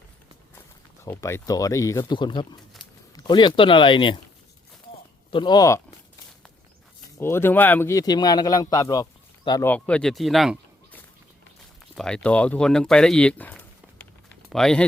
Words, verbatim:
เข้าไปต่อได้อีกครับทุกคนครับเขาเรียกต้นอะไรเนี่ยต้นอ้อโอ้ถึงว่าเมื่อกี้ทีมงานกำลังตัดออกตัดออกเพื่อจะที่นั่งไปต่อทุกคนยังไปได้อีกไปให้